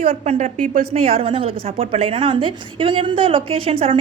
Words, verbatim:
Work பண்ணுற பீப்புள்ஸுமே யாரும் வந்து உங்களுக்கு சப்போர்ட் பண்ணல. ஏன்னா வந்து இவங்க இருந்த லொக்கேஷன் சரௌண்டிங்